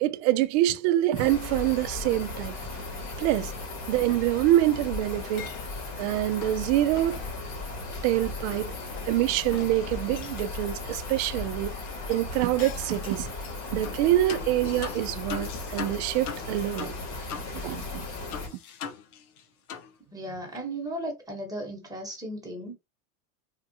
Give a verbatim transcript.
It educationally and fun the same time. Plus, the environmental benefit and the zero tailpipe emission make a big difference, especially in crowded cities. The cleaner area is worth and the shift alone. Yeah, and you know, like another interesting thing